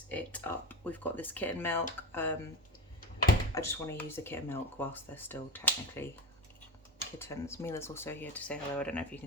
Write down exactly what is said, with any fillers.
it up. We've got this kitten milk. Um, I just want to use the kitten milk whilst they're still technically kittens. Mila's also here to say hello. I don't know if you can